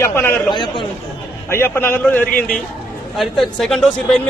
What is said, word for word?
అయ్యప్ప నగర్ లో అయ్యప్ప నగర్ లో జరిగింది. అయితే సెకండ్ డోస్ ఇరవై ఎనిమిది